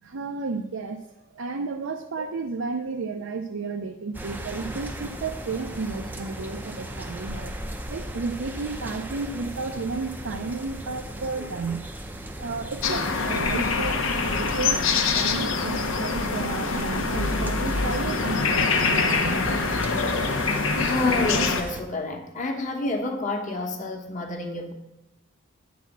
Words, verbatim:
Uh, yes, and the worst part is when we realize we are dating people who fit the same emotional rules as mine, like repeating patterns without even signing up for them. Uh, it's like adulthood disguised as emotional maturity, but we follow blindly. Ah, yes, you're so correct. And have you ever caught yourself mothering your